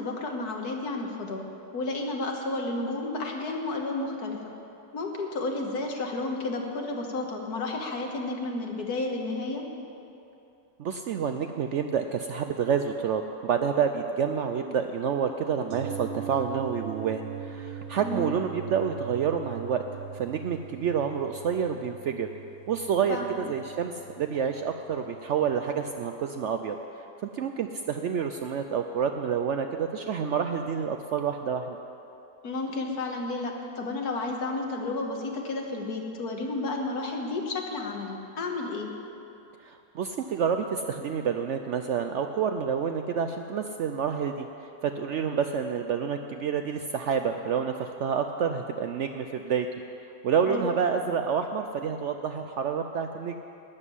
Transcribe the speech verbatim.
بقرأ مع ولادي عن الفضاء ولقينا بقى صور لنجوم بأحجام وألوان مختلفة. ممكن تقولي ازاي اشرح لهم كده بكل بساطة مراحل حياة النجم من البداية للنهاية؟ بُصّي، هو النجم بيبدأ كسحابة غاز وتراب، وبعدها بقى بيتجمّع ويبدأ ينوّر كده لمّا يحصل تفاعل نووي جواه، حجمه ولونه بيبدأوا يتغيّروا مع الوقت، فالنجم الكبير عمره قصير وبينفجر، والصغير كده فعلا. زي الشمس ده بيعيش أكتر وبيتحول لحاجة اسمها قزم أبيض، فأنتِ ممكن تستخدمي رسومات أو كرات ملونة كده تشرح المراحل دي للأطفال واحدة واحدة. ممكن فعلا، ليه لأ؟ طب أنا لو عايزة أعمل تجربة بسيطة كده في البيت توريهم بقى المراحل دي بشكل عملي، أعمل ايه؟ بُصّي، أنتِ جرّبي تستخدمي بالونات مثلًا أو كِوَر ملونة كده عشان تمثّل المراحل دي، فتقولي لهم مثلًا إن البالونة الكبيرة دي للسحابة، ولو نفختها أكتر هتبقى النجم في بدايته، ولو حلو لونها بقى أوي. أزرق أو أحمر فدي هتوضّح الحرارة بتاعة النجم.